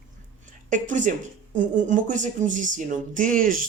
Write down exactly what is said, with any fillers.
É que, por exemplo, uma coisa que nos ensinam desde